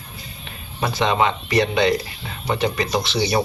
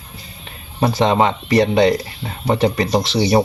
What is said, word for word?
มันสามารถเปลี่ยนได้นะบ่จำเป็นต้องซื้อยก